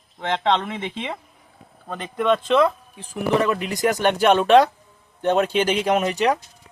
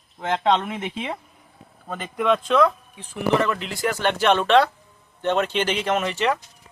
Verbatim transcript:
তো একটা আলু নিয়ে দেখি, তোমরা দেখতে পাচ্ছ কি সুন্দর একবার ডিলিশিয়াস লাগছে আলুটা। তো একবার খেয়ে দেখি কেমন হয়েছে।